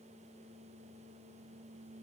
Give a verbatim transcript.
(no speech)